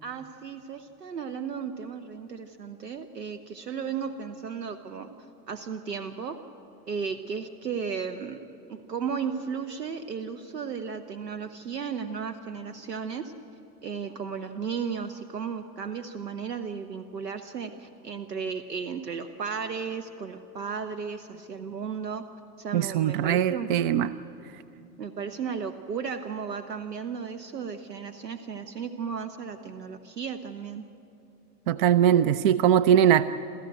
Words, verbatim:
Ah, sí, sabés que estaban hablando de un tema re interesante, eh, que yo lo vengo pensando como hace un tiempo, eh, que es que mm, cómo influye el uso de la tecnología en las nuevas generaciones, eh, como los niños, y cómo cambia su manera de vincularse entre, eh, entre los pares, con los padres, hacia el mundo. O sea, Es me, un me parece re un- tema. me parece una locura cómo va cambiando eso de generación a generación y cómo avanza la tecnología también. Totalmente, sí, cómo tienen